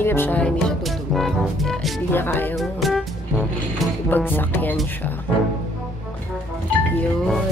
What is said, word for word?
Hinap siya, hindi siya tutulog. Yan, hindi niya kayang ibagsak yan siya. Yun.